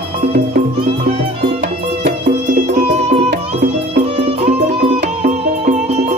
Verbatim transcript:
(no speech)